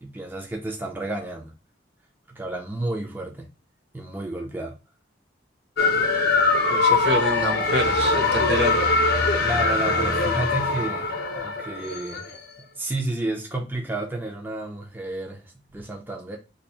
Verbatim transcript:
y piensas que te están regañando, porque hablan muy fuerte y muy golpeado. Se refieren a mujeres, entenderán. Claro, no, pero fíjate que, que sí, sí, sí, es complicado tener una mujer de Santander